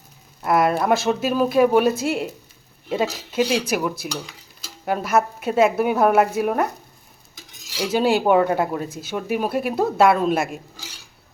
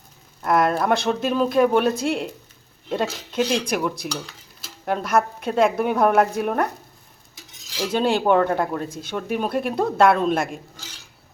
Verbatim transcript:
আর আমার সর্দির মুখে বলেছি এটা খেতে ইচ্ছে করছিল, কারণ ভাত খেতে একদমই ভালো লাগছিল না, এই জন্য এই পরোটাটা করেছি। সর্দির মুখে কিন্তু দারুণ লাগে।